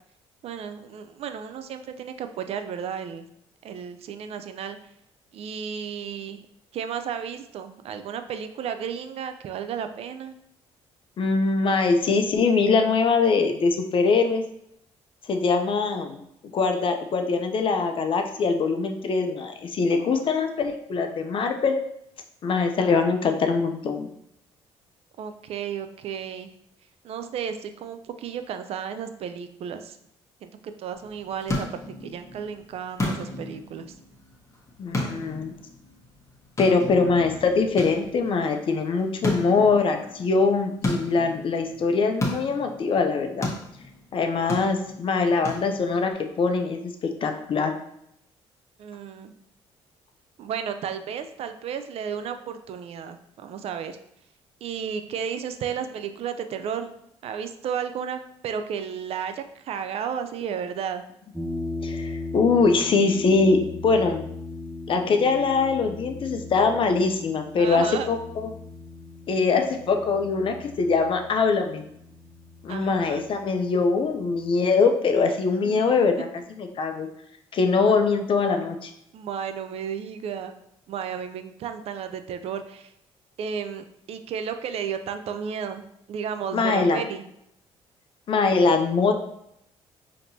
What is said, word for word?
Bueno, mm, bueno, uno siempre tiene que apoyar, ¿verdad? El, el cine nacional. ¿Y qué más ha visto? ¿Alguna película gringa que valga la pena? Mm, mae, sí, sí, vi la nueva de, de superhéroes. Se llama Guarda- Guardianes de la Galaxia, el volumen tres, mae. Si le gustan las películas de Marvel, mae, esa le van a encantar un montón. Ok, ok. No sé, estoy como un poquillo cansada de esas películas. Siento que todas son iguales, aparte que ya calencaban esas películas. Mm, pero, pero, mae, esta es diferente, mae. Tiene mucho humor, acción y la, la historia es muy emotiva, la verdad. Además, mae, la banda sonora que ponen es espectacular. Mm, bueno, tal vez, tal vez le dé una oportunidad. Vamos a ver. ¿Y qué dice usted de las películas de terror? ¿Ha visto alguna, pero que la haya cagado así de verdad? Uy, sí, sí. Bueno, aquella la de los dientes estaba malísima, pero hace Ajá, poco, eh, hace poco vi una que se llama Háblame. Ma, ajá. esa me dio un miedo, pero así un miedo de verdad, casi me cago, que no dormí en toda la noche. Mae, no me diga. Mae, a mí me encantan las de terror. Em, ¿y qué es lo que le dio tanto miedo, digamos, de Ma, la la, peli? ma, la moto.